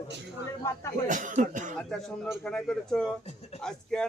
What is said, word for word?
আচ্ছা সুন্দর খানা করেছো আজকে